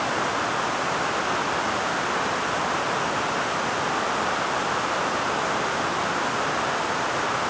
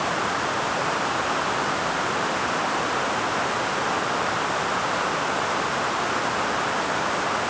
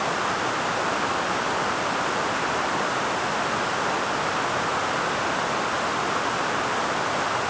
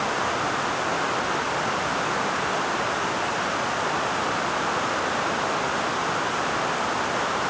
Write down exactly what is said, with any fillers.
(no speech)